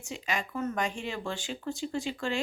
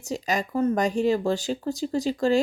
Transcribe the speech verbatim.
এখন বাহিরে বসে কুচি কুচি করে